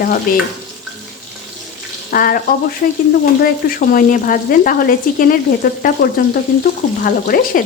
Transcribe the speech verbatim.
হবে। আর অবশ্যই কিন্তু বন্ধুরা একটু সময় নিয়ে ভাজবেন, তাহলে চিকেনের ভেতরটা পর্যন্ত কিন্তু খুব ভালো করে সেদ্ধ